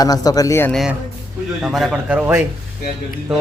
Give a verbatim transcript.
નાસ્તો કરી લઈએ અને તમારે પણ કરવો હોય તો